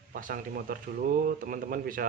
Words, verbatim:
pasang di motor dulu. Teman-teman bisa